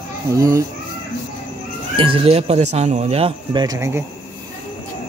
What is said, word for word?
इसलिए परेशान हो जा बैठने के।